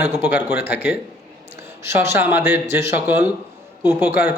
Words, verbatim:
উপকার করে থাকে। শসা আমাদের যে সকল উপকার